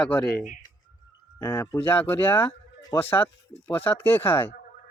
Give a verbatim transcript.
করে পূজা করিয়া প্রসাদ প্রসাদ কে খায়?